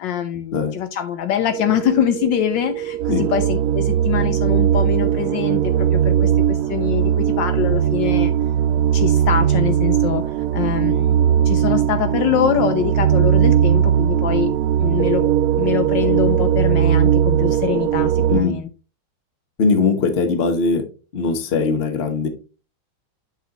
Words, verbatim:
ehm, ci Eh. facciamo una bella chiamata come si deve, così Sì. poi se in quelle settimane sono un po' meno presente, proprio per queste questioni di cui ti parlo, alla fine ci sta, cioè nel senso, ehm, ci sono stata per loro, ho dedicato loro del tempo, quindi poi me lo me lo prendo un po' per me, anche con più serenità Mh. sicuramen Quindi comunque te di base non sei una grande